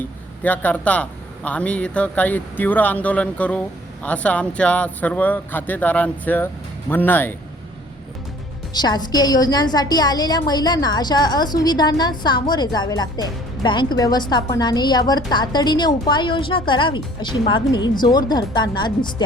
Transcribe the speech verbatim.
त्याकरता आम्ही इथं काही तीव्र आंदोलन करू असं आमच्या सर्व खातेदारांचं म्हणणं आहे. शासकीय योजनांसाठी आलेल्या महिलांना अशा असुविधांना सामोरे जावे लागते. बँक व्यवस्थापनाने यावर तातडीने उपाययोजना करावी अशी मागणी जोर धरताना दिसते.